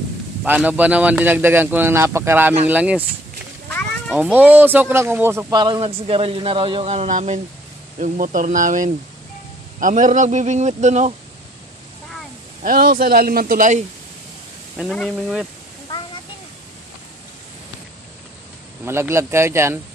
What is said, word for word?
Paano ba naman dinagdagan ko ng napakaraming langis? Umusok lang, umusok. Parang nagsigarilyo na raw yung ano namin, yung motor namin. Ah, mayroon nagbibingwit doon, oh. Saan? Ayun, sa ilalim ng tulay. May namimingwit. Malaglag kayo dyan.